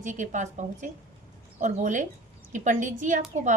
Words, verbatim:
जी के पास पहुँचे और बोले कि पंडित जी आपको